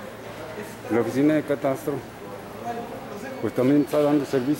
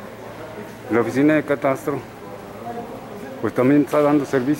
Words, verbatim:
La oficina de catastro pues también está dando servicio.